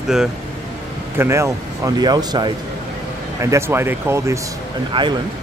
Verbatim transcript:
the canal on the outside, and that's why they call this an island.